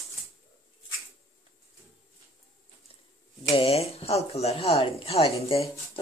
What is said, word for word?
ve halkalar halinde